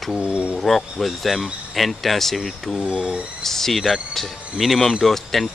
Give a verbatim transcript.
to work with them intensively to see that minimum dose ten